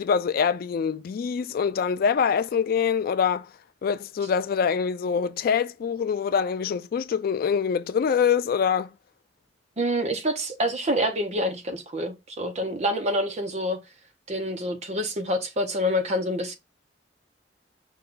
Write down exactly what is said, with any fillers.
lieber so Airbnbs und dann selber essen gehen? Oder willst du, dass wir da irgendwie so Hotels buchen, wo dann irgendwie schon Frühstück und irgendwie mit drin ist? Oder Mm, Ich würde, also ich finde Airbnb eigentlich ganz cool. So, dann landet man auch nicht in so den so Touristen-Hotspots, sondern man kann so ein bisschen